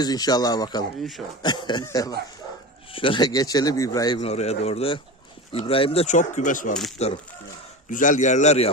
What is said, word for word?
İnşallah bakalım. İnşallah. İnşallah. Şöyle geçelim İbrahim'in oraya doğru. İbrahim'de çok kümes var muhtarım. Güzel yerler yap.